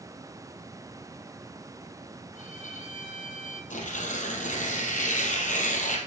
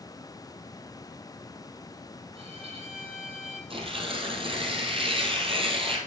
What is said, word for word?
(no speech)